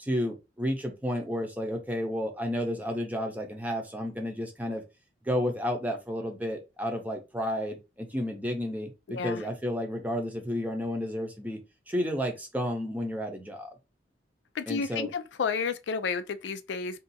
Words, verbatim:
to reach a point where it's like, okay, well, I know there's other jobs I can have, so I'm gonna just kind of go without that for a little bit out of like pride and human dignity because Yeah. I feel like regardless of who you are, no one deserves to be treated like scum when you're at a job. But do And you think so employers get away with it these days